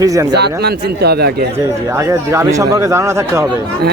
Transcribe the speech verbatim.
Friesian জাতমান চিনতে হবে আগে। জি জি, আগে গাভী সম্পর্কে জানা থাকতে হবে।